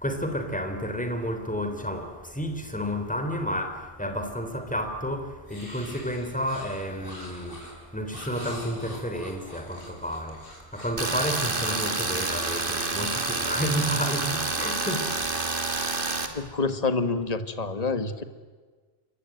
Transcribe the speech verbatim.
Questo perché è un terreno molto, diciamo, sì, ci sono montagne, ma è abbastanza piatto e di conseguenza ehm, non ci sono tante interferenze a quanto pare. A quanto pare funziona molto bene la rete, non si può. Eppure stanno in un ghiacciaio, eh?